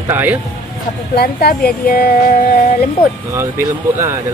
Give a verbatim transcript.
Tak ya? Sapu pelantar biar dia lembut. Ha, lebih lembut lah.